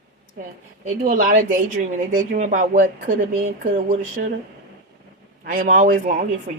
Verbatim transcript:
Okay. They do a lot of daydreaming. They daydream about what could have been, could have, would have, should have. I am always longing for you.